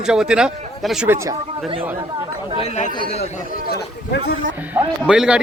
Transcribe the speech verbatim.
च्या वतीनं त्यांना शुभेच्छा. धन्यवाद. बैलगाडी